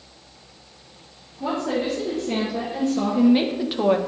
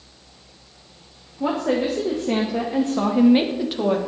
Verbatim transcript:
Once they visited Santa and saw him make the toy.